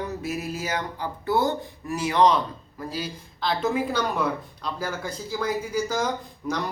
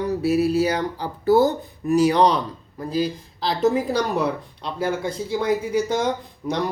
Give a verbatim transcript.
Beryllium up to neon. म्हणजे atomic number आपल्याला कशाची माहिती देतं? नंबर